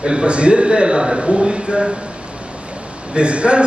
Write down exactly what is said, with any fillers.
El presidente de la República descansa